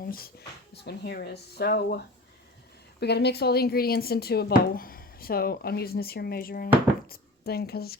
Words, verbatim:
This one here is. So we got to mix all the ingredients into a bowl. So I'm using this here measuring thing because